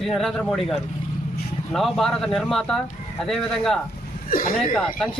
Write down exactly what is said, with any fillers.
శ్రీ నరేంద్ర మోడీ గారు నవభారత నిర్మాత, అదేవిధంగా అనేక సంక్షేమ